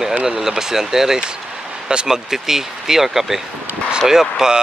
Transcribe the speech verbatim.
May ano, lalabas din ng terrace. Tapos magti-tea, tea or kape. So yup, uh,